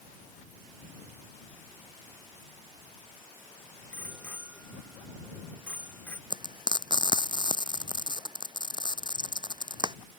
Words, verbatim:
(no speech)